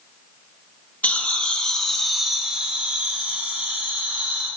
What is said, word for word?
(no speech)